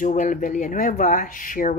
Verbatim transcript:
Joel Villanueva, share